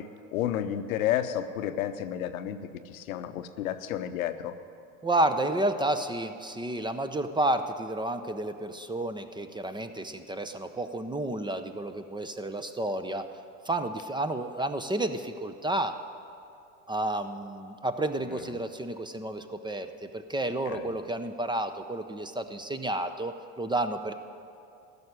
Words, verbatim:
o non gli interessa oppure pensa immediatamente che ci sia una cospirazione dietro? Guarda, in realtà sì, sì, la maggior parte, ti dirò, anche delle persone che chiaramente si interessano poco o nulla di quello che può essere la storia, fanno dif- hanno, hanno serie difficoltà a, a prendere in considerazione queste nuove scoperte, perché loro quello che hanno imparato, quello che gli è stato insegnato, lo danno per